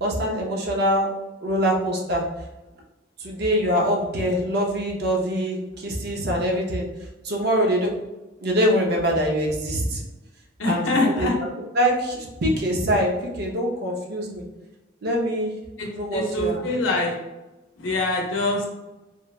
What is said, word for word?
constant emotional roller coaster. Today you are up there, lovey dovey, kisses and everything. Tomorrow they don't they don't even remember that you exist. And like pick a side, pick a don't confuse me. Let me know it, it what you will are. feel like they are just